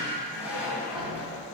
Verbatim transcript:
(no speech)